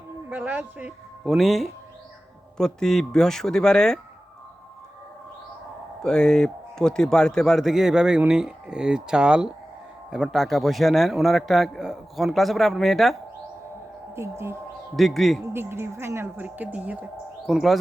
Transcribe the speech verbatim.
উনি প্রতি বৃহস্পতিবারে প্রতি বাড়িতে বাড়িতে গিয়ে এইভাবে উনি চাল এবং টাকা পয়সা নেন। ওনার একটা কোন ক্লাসে পড়ে আপনার মেয়েটা? ডিগ্রি ডিগ্রি ডিগ্রি ফাইনাল পরীক্ষা দিয়ে কোন ক্লাস?